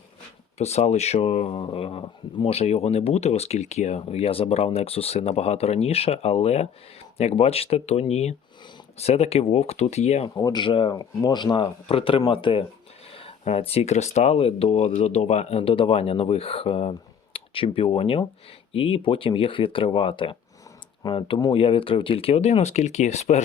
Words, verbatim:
писали, що може його не бути, оскільки я забрав Nexus набагато раніше, але, як бачите, то ні. Все-таки вовк тут є. Отже, можна притримати ці кристали до додавання нових чемпіонів і потім їх відкривати. Тому я відкрив тільки один, оскільки спершу